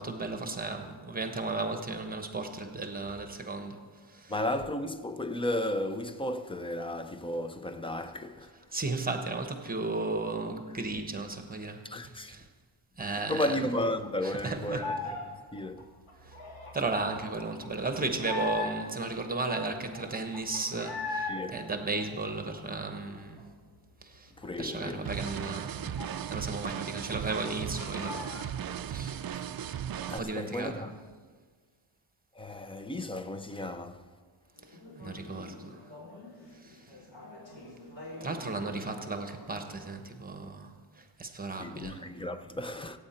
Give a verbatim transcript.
molto bello, forse ovviamente aveva molti meno sport del, del secondo. Ma l'altro Wii Sport, il Wii Sport era tipo super dark. Sì, infatti era molto più grigio, non so come dire. Eh, Come anni novanta, come, come stile. Però era anche quello molto bello. Tra l'altro ricevevo, se non ricordo male, la racchetta da tennis Sì, e da baseball per, ehm, pure per io. giocare, vabbè che non, non lo sapevo mai praticare, ce l'avevo all'inizio, poi l'ho un po' Aspetta, dimenticato, quella... Eh, l'isola come si chiama? non ricordo. Tra l'altro l'hanno rifatto da qualche parte, se- tipo esplorabile. Minecraft.